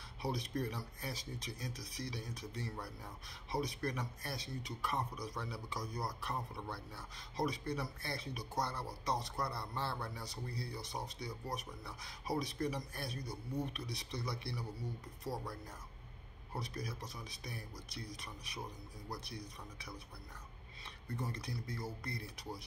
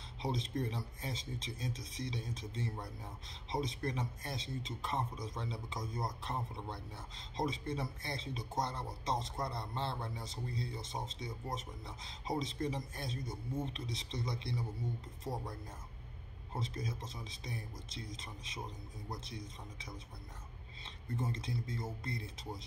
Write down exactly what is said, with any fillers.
Holy Spirit, I'm asking you to intercede and intervene right now. Holy Spirit, I'm asking you to comfort us right now because you are a comforter right now. Holy Spirit, I'm asking you to quiet our thoughts, quiet our mind right now so we hear your soft, still voice right now. Holy Spirit, I'm asking you to move through this place like you never moved before right now. Holy Spirit, help us understand what Jesus is trying to show us and what Jesus is trying to tell us right now. We're going to continue to be obedient towards you.